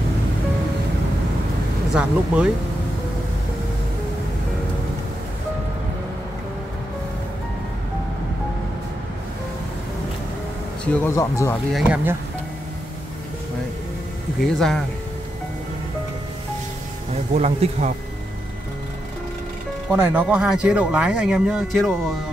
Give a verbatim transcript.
Dàn lốp mới. Chưa có dọn rửa gì anh em nhé. Đấy, ghế da. Đấy, vô lăng tích hợp. Con này nó có hai chế độ lái anh em nhé. Chế độ